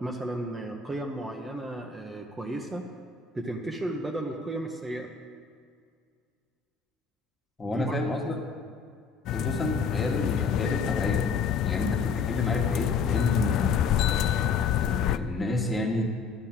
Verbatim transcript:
مثلا قيم معينة كويسة بتنتشر بدل القيم السيئة. هو انا فاهم قصدك، خصوصا في غياب الغياب التوعية. يعني انت بتتكلم معايا في ايه؟ ان الناس يعني